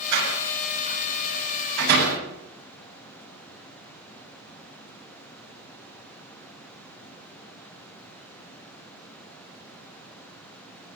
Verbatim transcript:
(no speech)